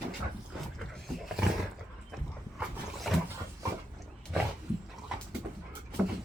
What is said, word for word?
(no speech)